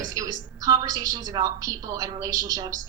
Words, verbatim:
It was conversations about people and relationships